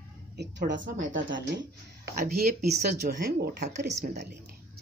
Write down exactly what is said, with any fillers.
एक थोड़ा सा मैदा डाल लें। अभी ये पीसेस जो हैं वो उठाकर इसमें डालेंगे।